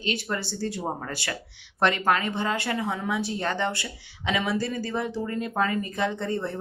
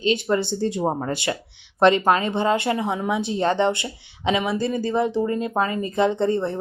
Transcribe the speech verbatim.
એ જ પરિસ્થિતિ જોવા મળે છે. ફરી પાણી ભરાશે અને હનુમાનજી યાદ આવશે અને મંદિરની દિવાલ તોડીને પાણી નિકાલ કરી વહીવટ